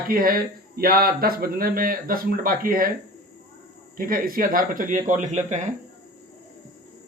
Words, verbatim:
बाकी है या दस बजने में दस मिनट बाकी है। ठीक है, इसी आधार पर चलिए एक और लिख लेते हैं।